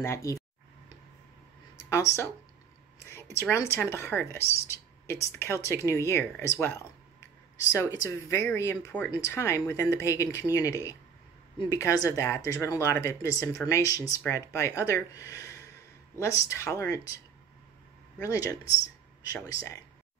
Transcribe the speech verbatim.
that evening. Also, it's around the time of the harvest. It's the Celtic New Year as well. So it's a very important time within the pagan community. And because of that, there's been a lot of misinformation spread by other less tolerant religions, shall we say.